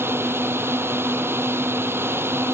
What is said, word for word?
(no speech)